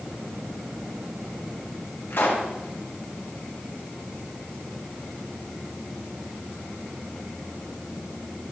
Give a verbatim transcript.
(no speech)